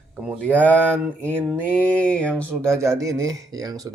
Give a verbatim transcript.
Kemudian ini yang sudah jadi nih, yang sudah